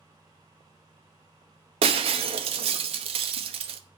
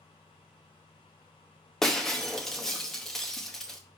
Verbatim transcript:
(no speech)